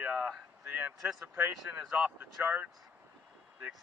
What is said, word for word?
Uh, the anticipation is off the charts. The